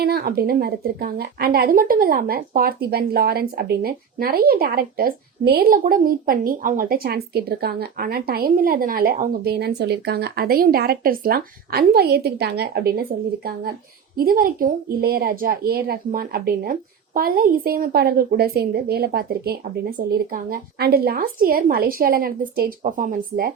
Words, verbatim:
அப்படின்னு மறுத்திருக்காங்க. அண்ட் அது மட்டும் இல்லாம பார்த்திபன், லாரன்ஸ் அப்படின்னு நிறைய டேரக்டர்ஸ் நேர்ல கூட மீட் பண்ணி அவங்கள்ட்ட சான்ஸ் கேட்டிருக்காங்க. ஆனா டைம் இல்லாதனால அவங்க வேணான்னு சொல்லியிருக்காங்க. அதையும் டேரக்டர்ஸ் எல்லாம் அன்பா ஏத்துக்கிட்டாங்க அப்படின்னு சொல்லியிருக்காங்க. இது வரைக்கும் இளையராஜா, ஏ ஆர் ரஹ்மான் அப்படின்னு பல இசையமைப்பாளர்கள் கூட சேர்ந்து வேலை பார்த்திருக்கேன் அப்படின்னு சொல்லியிருக்காங்க. அண்ட் லாஸ்ட் இயர் மலேசியால நடந்த ஸ்டேஜ் பர்ஃபார்மன்ஸ்ல